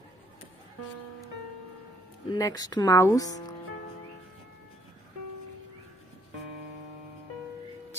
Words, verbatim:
Next, mouse.